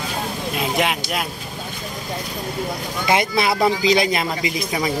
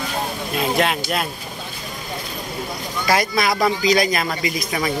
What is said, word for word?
Yan, dyan, dyan. Kahit mahabang pila niya, mabilis naman.